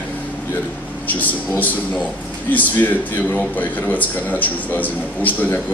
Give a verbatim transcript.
jer će se posebno i svijet, i Europa, i Hrvatska naći u fazi napuštanja